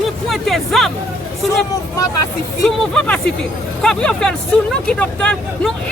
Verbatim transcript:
Nous pointons des armes sur le mouvement pacifique. Sur le mouvement pacifique. Comme nous faisons sous nous qui docteur, nous